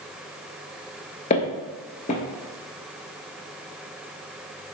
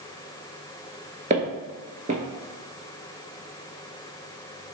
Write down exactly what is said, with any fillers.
(no speech)